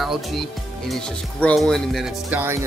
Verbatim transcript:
algae, and it's just growing and then it's dying